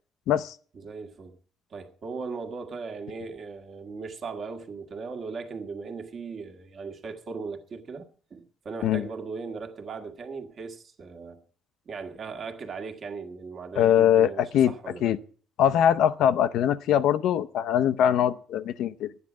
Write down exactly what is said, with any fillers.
بس. زي الفل. طيب هو الموضوع ده يعني آه، مش صعب قوي في المتناول، ولكن بما ان في آه، يعني شويه فورمولا كتير كده، فانا محتاج مم. برضو ايه نرتب قعده تاني بحيث آه، يعني أأكد عليك يعني إن المعادلات دي الدنيا آه، ماشية اكيد صح ولا لا. اكيد. اه في حاجات اكتر هبقى اكلمك فيها برضو، فاحنا لازم فعلا نقعد ميتنج